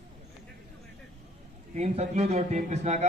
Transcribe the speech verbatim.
team Sutlej और team Krishna का